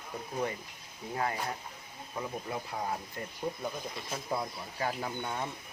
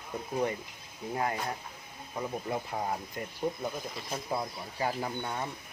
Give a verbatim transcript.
ต้นกล้วยง่ายฮะพอระบบเราผ่านเสร็จปุ๊บเราก็จะเป็นขั้นตอนของการนำน้ำ